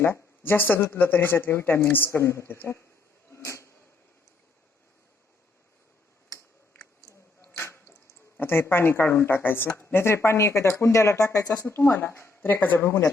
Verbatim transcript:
जास्त धुतलं तर ह्याच्यातले विटॅमिन्स कमी होते. तर आता हे पाणी काढून टाकायचं, नाहीतर हे पाणी एखाद्या कुंड्याला टाकायचं असलं तुम्हाला तर एखाद्या भगुन्यात